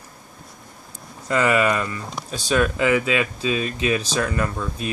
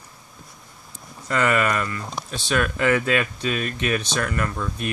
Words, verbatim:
um, a cer uh, they have to get a certain number of views.